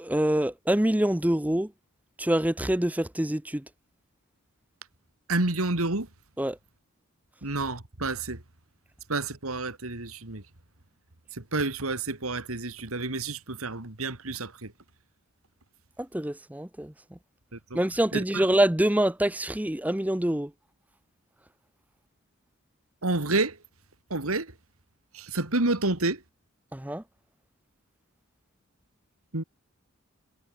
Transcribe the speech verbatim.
euh, un million d'euros, tu arrêterais de faire tes études. Un million d'euros? Ouais. Non, pas assez. C'est pas assez pour arrêter les études, mec. C'est pas du tout assez pour arrêter les études. Avec mes études, je peux faire bien plus après. Intéressant, intéressant. Et toi? Même si on te Et dit toi? genre là, demain, tax free, un million d'euros. En vrai, en vrai, ça peut me tenter. Ah, ah.